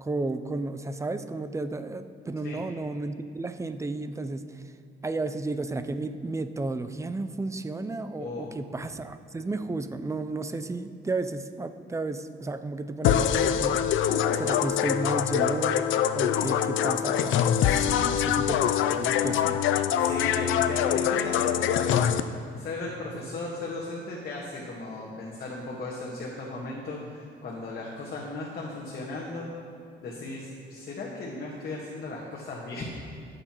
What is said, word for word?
con, con- o sea, ¿sabes? Como te, pero no, no, no entiende la gente y entonces ahí a veces yo digo, ¿será que mi metodología no funciona o, o qué pasa? A veces me juzgo, no, no sé si te a veces, a- te a veces, o sea, como que te pones a pensar como, ¿será que estoy mal yo o qué, qué pasa? No sé si te ha pasado esa cosa. Sí, de hecho, ser, ser profesor, ser docente te hace como pensar un poco eso en ciertos momentos, cuando las cosas no están funcionando, decís, ¿será que no estoy haciendo las cosas bien?